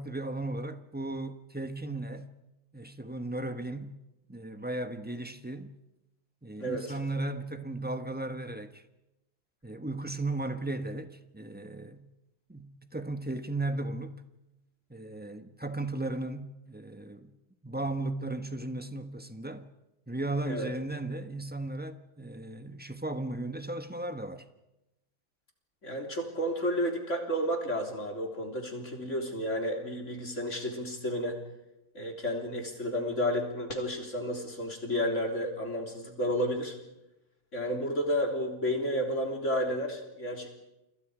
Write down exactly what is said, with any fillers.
bir alan olarak bu telkinle işte bu nörobilim e, bayağı bir gelişti. E, evet. İnsanlara bir takım dalgalar vererek, e, uykusunu manipüle ederek e, bir takım telkinlerde bulunup e, takıntılarının, e, bağımlılıkların çözülmesi noktasında rüyalar evet. üzerinden de insanlara e, şifa bulma yönünde çalışmalar da var. Yani çok kontrollü ve dikkatli olmak lazım abi o konuda. Çünkü biliyorsun yani bir bilgisayarın işletim sistemine e, kendini ekstradan müdahale etmeye çalışırsan nasıl sonuçta bir yerlerde anlamsızlıklar olabilir. Yani burada da bu beyne yapılan müdahaleler gerçekten